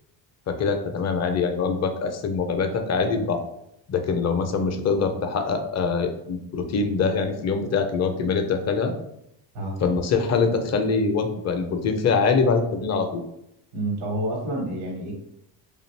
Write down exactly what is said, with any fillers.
فكده انت تمام عادي، يعني واجبك قسم وجباتك عادي ببعض. لكن لو مثلا مش هتقدر تحقق آه، البروتين ده يعني في اليوم بتاعك اللي هو الكميه اللي انت محتاجها، اه. فالنصيحه ان انت تخلي وجبه البروتين فيها عالي بعد التمرين على طول. مم. طب هو اصلا يعني ايه